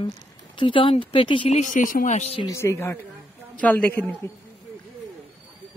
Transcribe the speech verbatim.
তুই যখন পেটে ছিলিস সেই সময় আসছিলিস এই ঘাট, চল দেখে নিবি।